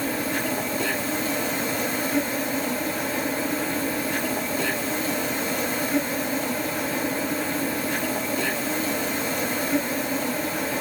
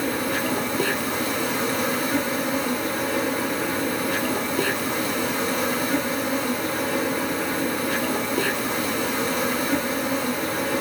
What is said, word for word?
(no speech)